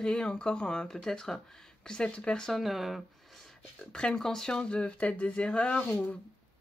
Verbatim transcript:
encore euh, peut-être que cette personne euh, prenne conscience de peut-être des erreurs ou